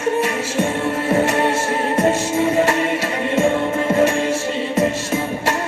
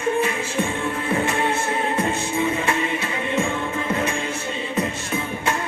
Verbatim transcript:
(no speech)